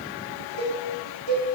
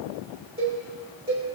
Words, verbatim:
(no speech)